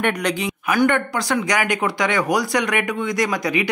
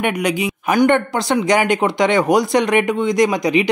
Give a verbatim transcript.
Legging hundred percent guarantee ಕೊಡ್ತಾರೆ. Wholesale ರೇಟ್ಗೂ ಇದೆ ಮತ್ತೆ ರಿಟೇಲ್